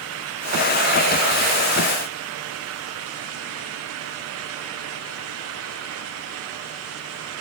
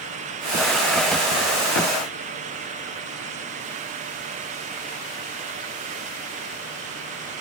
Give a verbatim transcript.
(no speech)